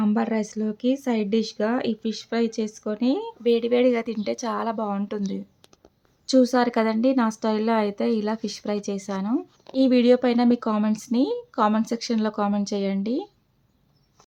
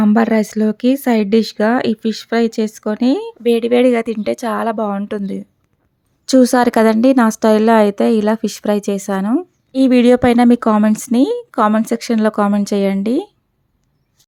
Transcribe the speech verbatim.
సాంబార్ రైస్‌లోకి సైడ్ డిష్‌గా ఈ fish fry చేసుకొని వేడి వేడిగా తింటే చాలా బాగుంటుంది. చూసారు కదండీ, నా స్టైల్‌లో అయితే ఇలా ఫిష్ ఫ్రై చేశాను. ఈ వీడియో పైన మీ కామెంట్స్‌ని కామెంట్ సెక్షన్‌లో కామెంట్ చేయండి.